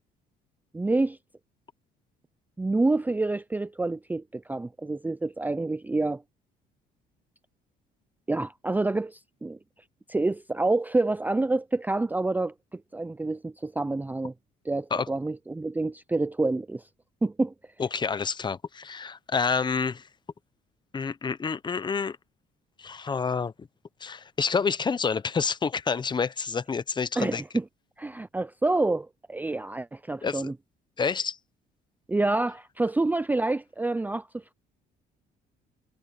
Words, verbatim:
nicht nur für ihre Spiritualität bekannt. Also sie ist jetzt eigentlich eher, ja, also da gibt es, sie ist auch für was anderes bekannt, aber da gibt es einen gewissen Zusammenhang, der okay. aber nicht unbedingt spirituell ist. Okay, alles klar. Ähm, mm, mm, mm, mm. Ich glaube, ich kenne so eine Person gar nicht, um ehrlich zu sein, jetzt, wenn ich dran denke. Ach so, ja, ich glaube schon. Echt? Ja, versuch mal vielleicht ähm, nachzufragen.